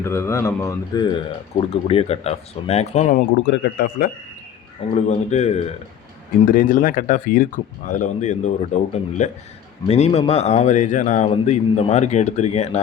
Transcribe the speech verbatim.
ன்றது தான் நம்ம வந்துட்டு கொடுக்கக்கூடிய கட் ஆஃப். ஸோ மேக்ஸிமம் நம்ம கொடுக்குற கட் ஆஃபில் உங்களுக்கு வந்துட்டு இந்த ரேஞ்சில் தான் கட் ஆஃப் இருக்கும், அதில் வந்து எந்த ஒரு டவுட்டும் இல்லை. மினிமமாக ஆவரேஜாக நான் வந்து இந்த மார்க் எடுத்திருக்கேன், நான்